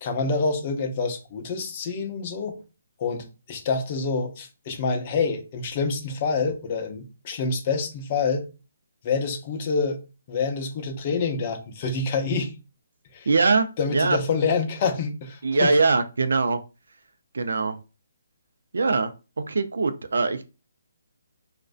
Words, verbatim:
kann man daraus irgendetwas Gutes ziehen und so? Und ich dachte so, ich meine, hey, im schlimmsten Fall oder im schlimmstbesten Fall wäre das gute, wären das gute Trainingdaten für die K I, Ja, damit sie ja, davon lernen kann. ja, ja, genau, genau. Ja, okay, gut. Äh, ich